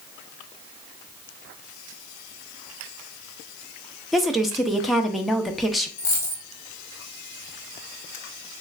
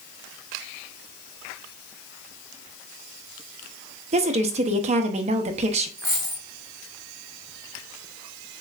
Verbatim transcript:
Visitors to the Academy know the picture.